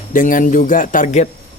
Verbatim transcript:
dengan juga target